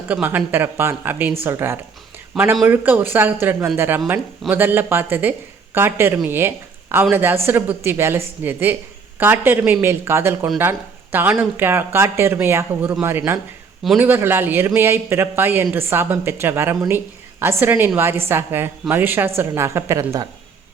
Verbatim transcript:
மகன் பிறப்பான் அப்படின்னு சொல்கிறார். மனமுழுக்க உற்சாகத்துடன் வந்த ரம்மன் முதல்ல பார்த்தது காட்டெருமையே. அவனது அசுர புத்தி வேலை செஞ்சது. காட்டெருமை மேல் காதல் கொண்டான். தானும் கா காட்டெருமையாக உருமாறினான். முனிவர்களால் எருமையாய் பிறப்பாய் என்று சாபம் பெற்ற வரமுனி அசுரனின் வாரிசாக மகிஷாசுரனாக பிறந்தான்.